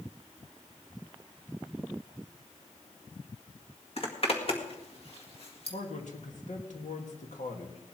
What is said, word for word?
Margot took a step towards the cottage.